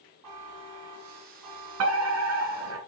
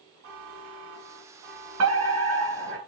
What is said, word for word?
(no speech)